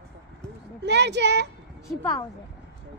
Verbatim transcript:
Merge! Și pauze.